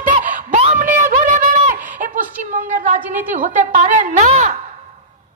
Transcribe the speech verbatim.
Bomb নিয়ে ঘুরে বেড়ায়, এই পশ্চিমবঙ্গের রাজনীতি হতে পারে না।